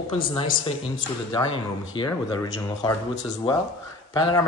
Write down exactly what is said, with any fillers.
Opens nicely into the dining room here with original hardwoods as well. Panoramic